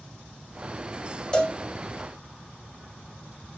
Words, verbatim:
(no speech)